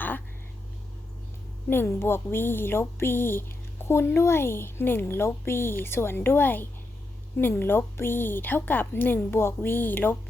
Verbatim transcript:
หนึ่งบวก v ลบ v คูณด้วยหนึ่งลบ v ส่วนด้วยหนึ่งลบ v เท่ากับหนึ่งบวก v ลบ